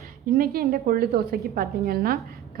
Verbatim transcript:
இன்றைக்கி இந்த கொள்ளு தோசைக்கு பார்த்திங்கன்னா